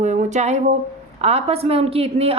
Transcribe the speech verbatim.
हुए हूँ, चाहे वो आपस में उनकी इतनी